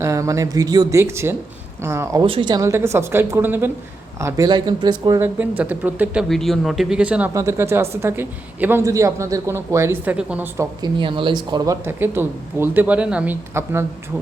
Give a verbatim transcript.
মানে ভিডিও দেখছেন অবশ্যই চ্যানেলটাকে সাবস্ক্রাইব করে নেবেন আর বেল আইকন প্রেস করে রাখবেন যাতে প্রত্যেকটা ভিডিওর নোটিফিকেশান আপনাদের কাছে আসতে থাকে। এবং যদি আপনাদের কোনো কোয়ারিজ থাকে, কোনো স্টককে নিয়ে অ্যানালাইজ করবার থাকে তো বলতে পারেন, আমি আপনার